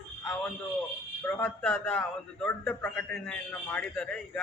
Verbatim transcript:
ಆ ಒಂದು ಬೃಹತ್ತಾದ ಒಂದು ದೊಡ್ಡ ಪ್ರಕಟಣೆಯನ್ನು ಮಾಡಿದ್ದಾರೆ. ಈಗ